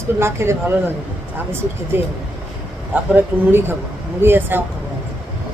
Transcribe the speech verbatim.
Biscuit না খেলে ভালো লাগে না, আমি বিস্কুট খেতেই হবে। তারপরে একটু মুড়ি খাবো, মুড়ি আর স্যাও খাবো।